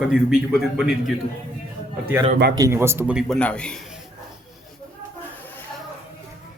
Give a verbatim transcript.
બધી બીજું બધું બની જ ગયું હતું. અત્યારે બાકીની વસ્તુ બધી બનાવે.